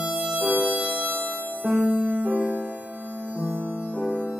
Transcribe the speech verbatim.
(no speech)